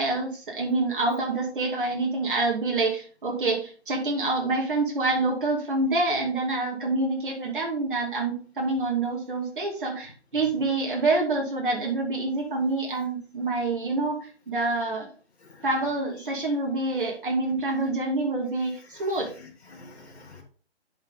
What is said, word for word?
else, I mean, out of the state or anything, I'll be like, okay, checking out my friends who are local from there, and then I'll communicate with them that I'm coming on those those days. So please be available so that it will be easy for me, and my, you know, the travel session will be, I mean, travel journey will be smooth.